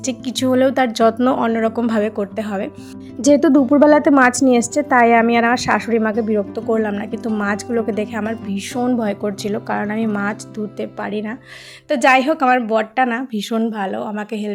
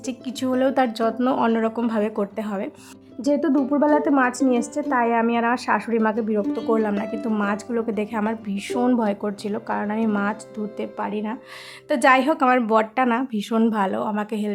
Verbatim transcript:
যে কিছু হলেও তার যত্ন অন্যরকমভাবে করতে হবে। যেহেতু দুপুরবেলাতে মাছ নিয়ে এসছে তাই আমি আর আমার শাশুড়ি মাকে বিরক্ত করলাম না, কিন্তু মাছগুলোকে দেখে আমার ভীষণ ভয় করছিল, কারণ আমি মাছ ধরতে পারি না। তো যাই হোক, আমার বরটা না ভীষণ ভালো, আমাকে হেল্প